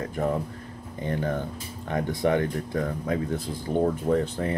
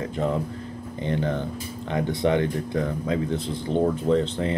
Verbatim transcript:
that job, and uh, I decided that uh, maybe this was the Lord's way of saying,